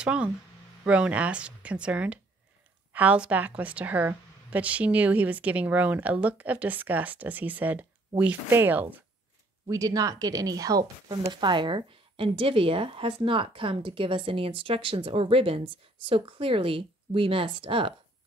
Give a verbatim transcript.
What's wrong? Roan asked, concerned. Hal's back was to her, but she knew he was giving Roan a look of disgust as he said, "We failed. We did not get any help from the fire, and Divya has not come to give us any instructions or ribbons, so clearly we messed up."